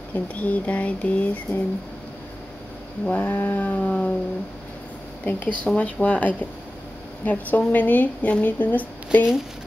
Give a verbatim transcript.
can he dye this? And wow, thank you so much. Wow, I have so many yummy things.